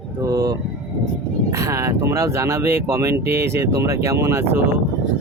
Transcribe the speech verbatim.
তো হ্যাঁ তোমরাও জানাবে কমেন্টে যে তোমরা কেমন আছো।